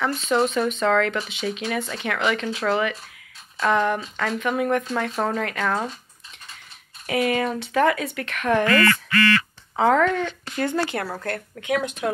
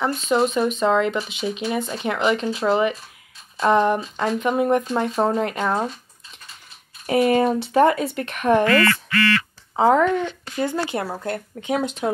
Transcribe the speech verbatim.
I'm so, so sorry about the shakiness. I can't really control it. Um, I'm filming with my phone right now. And that is because our... Here's my camera, okay? My camera's totally...